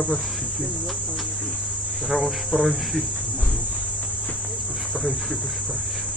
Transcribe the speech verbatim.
Подождите. Пожалуйста, спрайся. Спрайся, спрайся.